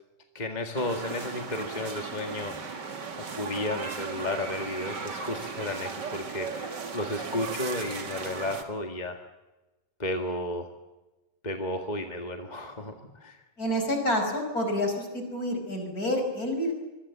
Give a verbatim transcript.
Que en esos, en esas interrupciones de sueño acudía a mi celular a ver videos, pues justo eran esos, porque los escucho y me relajo y ya pego, pego ojo y me duermo. En ese caso, podría sustituir el ver el video